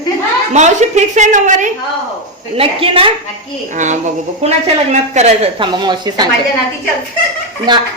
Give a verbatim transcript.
मावशी फिक्स आहे नऊवारी? नक्की ना? हा बघू बघू कुणाच्या लग्नात करायचं थांबा मावशी सांगते.